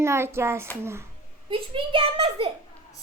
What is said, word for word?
Like gelsin. üç bin gelmezdi.